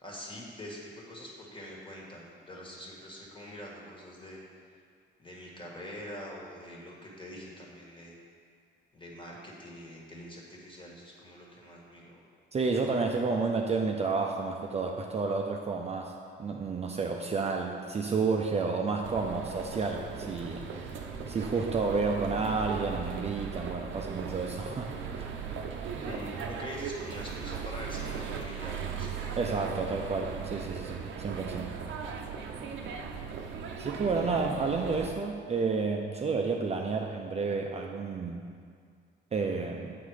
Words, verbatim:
Así, de ese tipo de cosas, porque me cuentan. De resto siempre estoy como mirando cosas de, de mi carrera o de lo que te dije también de, de marketing y de inteligencia artificial. Eso es como lo que más miro. Sí, yo también estoy como muy metido en mi trabajo más que todo. Después todo lo otro es como más, no, no sé, opcional, si surge o más como social. Si, si justo veo con alguien o me invitan, bueno, pasa mucho eso. Mm, ok, es como una excusa para ver si te puedo invitar y listo. Exacto, tal cual. Sí, sí, sí, sí, cien por ciento. Así que bueno, nada, hablando de eso, eh, yo debería planear en breve algún, eh,